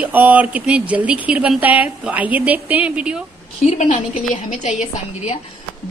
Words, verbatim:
और कितनी जल्दी खीर बनता है, तो आइए देखते हैं वीडियो। खीर बनाने के लिए हमें चाहिए सामग्रियाँ